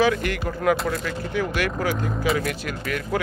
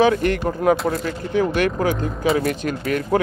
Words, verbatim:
এই ঘটনার পরিপ্রেক্ষিতে উদয়পুরে ধিক্কার মিছিল বের করে